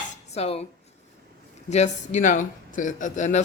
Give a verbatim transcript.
So just, you know, to uh, enough